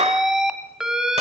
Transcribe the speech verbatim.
(no speech)